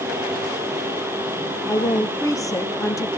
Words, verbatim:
I will increase it unto